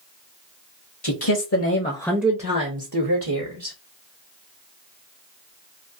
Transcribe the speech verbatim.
She kissed the name a hundred times through her tears.